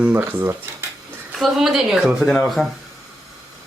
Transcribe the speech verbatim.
Bunu da kızartayım. Kılıfımı deniyorum. Kılıfı dene bakalım.